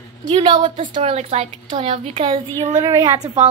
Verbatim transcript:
You know what the store looks like, Tonio, because you literally had to follow